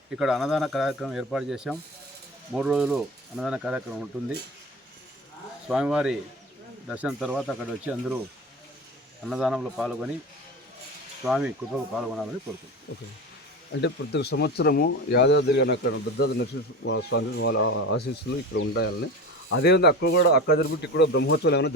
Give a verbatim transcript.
ఇక్కడ అన్నదాన కార్యక్రమం ఏర్పాటు చేశాం. మూడు రోజులు అన్నదాన కార్యక్రమం ఉంటుంది. స్వామివారి దర్శనం తర్వాత అక్కడ వచ్చి అందరూ అన్నదానంలో పాల్గొని స్వామి కృపకు పాల్గొనాలని కోరుకుంటున్నాం. అంటే ప్రతి సంవత్సరము యాదాద్రి గారి అక్కడ దత్తాత్రేయ నరసింహ స్వామి వాళ్ళ ఆశీస్సులు ఇక్కడ ఉంటాయని, అదేవిధంగా అక్కడ కూడా అక్కడ జరిపి ఇక్కడ బ్రహ్మోత్సవాలు ఏమైనా